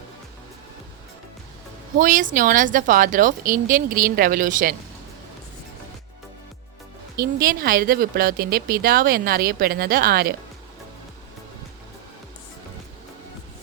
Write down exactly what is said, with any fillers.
Who is known as the father of Indian Green Revolution? Indian ഹരിത വിപ്ലവത്തിന്റെ പിതാവ് എന്നറിയപ്പെടുന്നത് ആര്?